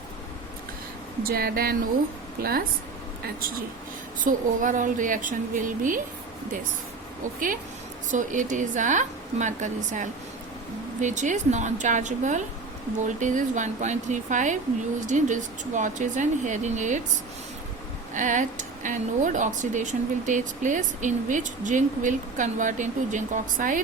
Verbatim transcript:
Z N O plus H G. So overall reaction will be this. Okay, so it is a mercury cell which is non-chargeable. Voltage is one point three five, used in wrist watches and hearing aids. At anode, oxidation will take place in which zinc will convert into zinc oxide